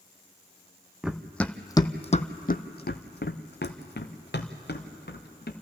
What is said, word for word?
(no speech)